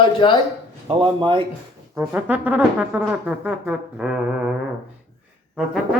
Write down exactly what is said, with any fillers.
Hi, Jay. Hello, mate.